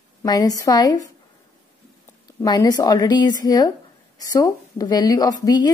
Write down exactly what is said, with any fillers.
minus five, minus already is here, so the value of B is